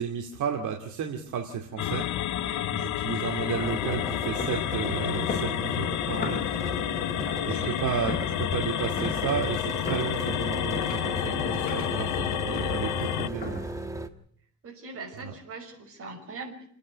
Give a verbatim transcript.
Mistral, bah, tu sais, Mistral c'est français. J'utilise un modèle local qui fait sept, euh, sept et je peux pas, je peux pas dépasser ça et c'est très long sur mon. Ok, bah ça, tu vois, je trouve ça incroyable.